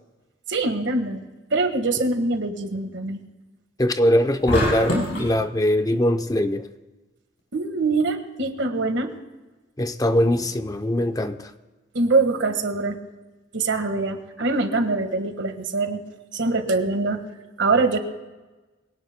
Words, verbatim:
Sí, me encanta. Creo que yo soy una niña de Disney también. Te podría recomendar la de Demon Slayer. Mm, mira, y está buena. Está buenísima, a mí me encanta. Y voy a buscar sobre, quizás vea. A mí me encanta ver películas de series, siempre estoy viendo. Ahora yo